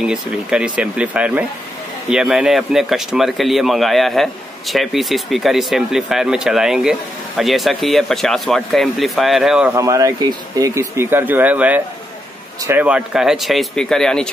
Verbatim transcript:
Speaker इस amplifier में। यह मैंने अपने कस्टमर के लिए मंगाया है। छह पीस स्पीकर इस एम्पलीफायर में चलाएंगे। और जैसा कि यह पचास वाट का एम्पलीफायर है और हमारा एक स्पीकर जो है वह छह वाट का है। छह स्पीकर यानी